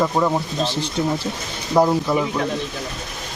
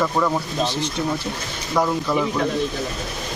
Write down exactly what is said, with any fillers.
করে আমার কিছু সিস্টেম আছে, দারুণ কালার করে।